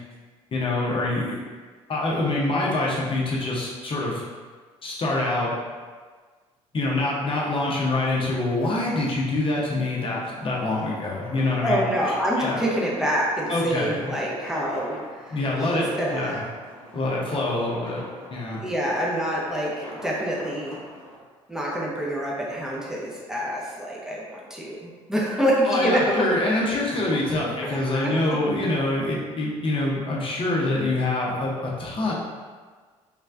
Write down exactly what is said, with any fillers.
you know, Right. I I mean, my advice would be to just sort of start out, you know, not not launching right into, "Well, why did you do that to me that that long ago?" You know what I Oh, mean? no, I'm just Yeah. kicking it back and Okay. seeing, like, how Yeah, let he's it yeah, gonna let it flow a little bit. Yeah. yeah, I'm not, like, definitely not gonna bring her up and hound his ass like I want to. Like, Well, you I'm know? sure and I'm sure it's gonna be tough because I know, you know, it it you know, I'm sure that you have a a ton